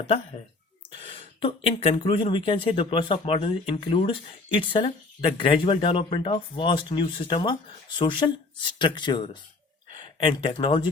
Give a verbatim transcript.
जाता है। तो in conclusion we can say the process of modernisation includes itself the gradual development of vast new system of social structures and technology